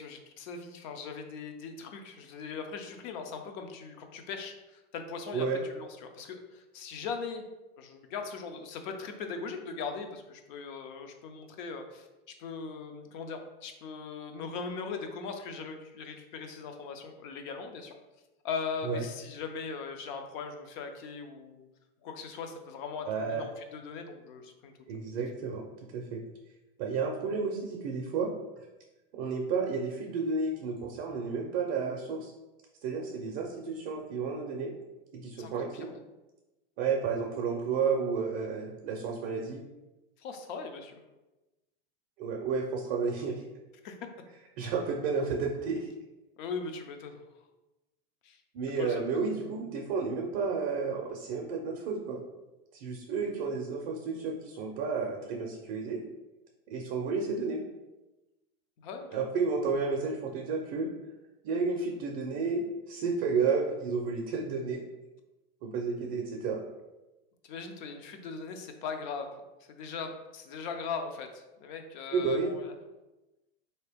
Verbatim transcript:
Je toute sa vie, enfin j'avais des des trucs, je faisais après je supprime, hein, c'est un peu comme tu quand tu pêches, tu as le poisson et après tu Ouais. le lances, tu vois? Parce que si jamais je garde ce genre de ça peut être très pédagogique de garder parce que je peux, heu, je peux montrer, heu, je peux, comment dire? Je peux me remémorer de comment est-ce que j'ai récu récupéré ces informations légalement, bien sûr. Heu, mais Ouais. si jamais, heu, j'ai un problème, je me fais hacker ou quoi que ce soit, ça peut vraiment être une Bah énorme fuite de données donc je supprime tout, tu vois? exactement, tout à fait. Bah, il y a un problème aussi, c'est que des fois, on n'est pas il y a des fuites de données qui nous concernent, on n'est même pas la source. C'est-à-dire, c'est des institutions qui ont nos données et qui se C'est font encore pire, hacker. oui. Ouais, par exemple, Pôle emploi ou heu, l'assurance maladie. France Travail, monsieur. Ouais, ouais, France Travail. J'ai un peu de mal à m'adapter. Oui, oui, bah, tu m'étonnes. Tu Mais pas le heu, seul. mais oui, du coup, des fois, on est même pas, heu, c'est même pas de notre faute, quoi. C'est juste eux qui ont des infrastructures qui sont pas très bien sécurisées et ils se font voler ces données. Ah ouais? Après, ils vont t'envoyer un message pour te dire qu'il y a eu une fuite de données, c'est pas grave, ils ont volé telles données, faut pas s'inquiéter et cetera. Tu imagines, toi, il y a une fuite de données, c'est pas grave. C'est déjà c'est déjà grave, en fait. Les mecs, Oui, bah, heu, oui. bon, ouais.